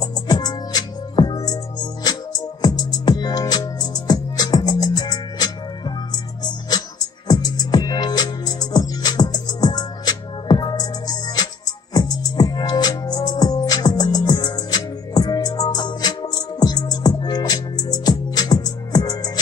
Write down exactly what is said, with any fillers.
(no speech)